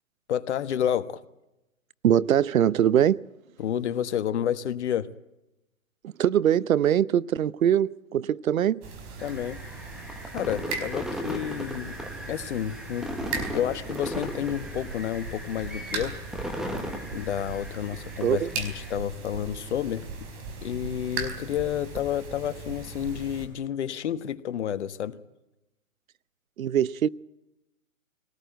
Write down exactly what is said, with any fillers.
Boa tarde, Glauco. Boa tarde, Fernando. Tudo bem? Tudo, e você, como vai ser o dia? Tudo bem também, tudo tranquilo. Contigo também? Também. Cara, eu tava aqui. É assim, hum, eu acho que você entende um pouco, né? Um pouco mais do que eu, da outra nossa conversa Oi? que a gente tava falando sobre. E eu queria. Tava, tava afim, assim, de, de investir em criptomoedas, sabe? Investir.